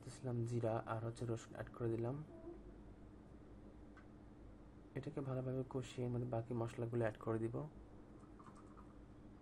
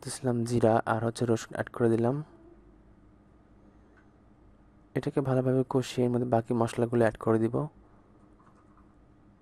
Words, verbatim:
দিলাম জিরা আর হচ্ছে রসুন অ্যাড করে দিলাম। এটাকে ভালোভাবে কষিয়ে এর মধ্যে বাকি মশলাগুলো অ্যাড করে দিব।